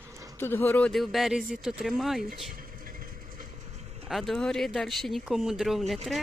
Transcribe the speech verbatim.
Тут городи в березі то тримають, а до гори далі нікому дров не треба.